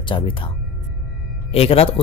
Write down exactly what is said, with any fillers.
बच्चा भी था। एक रात